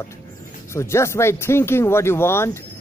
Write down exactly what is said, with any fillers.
So just by thinking what you want,